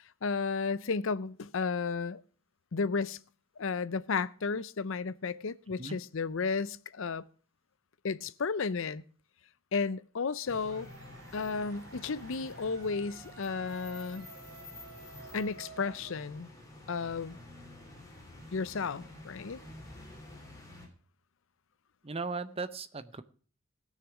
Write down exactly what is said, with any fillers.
Uh, think of uh, the risk, uh, the factors that might affect it, which Mhm. is the risk. Uh, it's permanent, and also um, it should be always uh, an expression of yourself, right? You know what? That's a good.